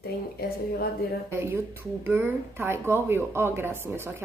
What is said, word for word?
Tem essa geladeira. É youtuber, tá igual eu. Ó, gracinha, só que